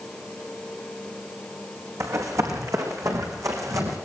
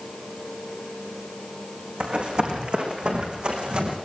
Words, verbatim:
(no speech)